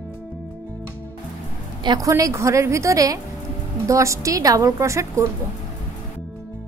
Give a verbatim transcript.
এখন এই ঘরের ভিতরে দশটি ডাবল ক্রোশেট করব।